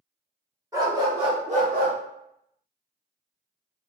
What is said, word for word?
(no speech)